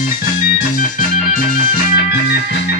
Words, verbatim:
(no speech)